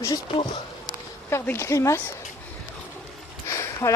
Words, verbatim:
juste pour faire des grimaces. Voilà.